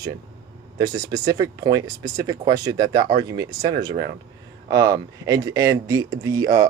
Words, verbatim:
There's a specific point, a specific question that that argument centers around. Um, and and the the uh,